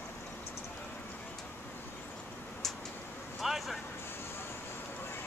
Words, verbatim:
Miser.